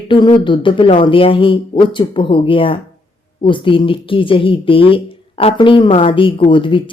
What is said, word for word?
ਬਿੱਟੂ ਨੂੰ ਦੁੱਧ ਪਿਲਾਉਂਦਿਆਂ ਹੀ ਉਹ ਚੁੱਪ ਹੋ ਗਿਆ। ਉਸਦੀ ਨਿੱਕੀ ਜਿਹੀ ਦੇਹ ਆਪਣੀ ਮਾਂ ਦੀ ਗੋਦ ਵਿੱਚ